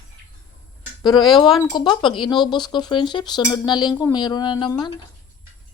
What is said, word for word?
Pero ewan ko ba, pag inubos ko friendship, sunod na linggo, meron na naman.